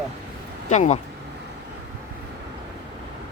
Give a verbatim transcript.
จังวะ